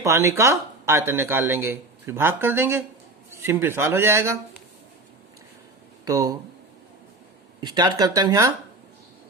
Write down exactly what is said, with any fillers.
पानी का आयतन निकाल लेंगे, फिर भाग कर देंगे, सिंपल सवाल हो जाएगा। तो स्टार्ट करता हूं यहाँ